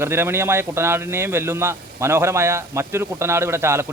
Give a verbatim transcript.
പ്രകൃതിരമണീയമായ കുട്ടനാടിനെയും വെല്ലുന്ന മനോഹരമായ മറ്റൊരു കുട്ടനാട് ഇവിടെ ചാലക്കുടി